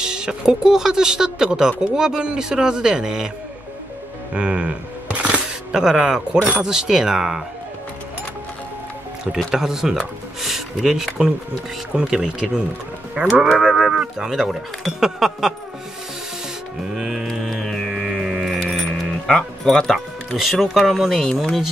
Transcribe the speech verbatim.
しゃ。ここを外したってことは、ここが分離するはずだよね。うん。だから、これ外してえな。これどうやって外すんだ？無理やり引っこ抜、引っこ抜けばいけるのかな。ダメだ、これ。うーん。あ、わかった。後ろからもね、芋ネジ